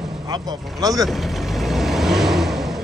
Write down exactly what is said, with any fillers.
Ab, ab, ab. Let's go.